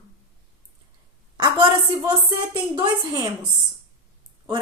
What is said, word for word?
Agora, se você tem dois remos,